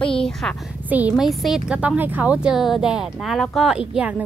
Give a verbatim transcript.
ปีค่ะสีไม่ซีดก็ต้องให้เขาเจอแดดนะแล้วก็อีกอย่างหนึ่ง